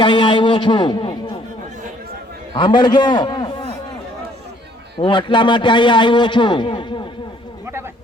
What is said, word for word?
અહીંયા આવ્યો છું સાંભળજો હું એટલા માટે અહીંયા આવ્યો છું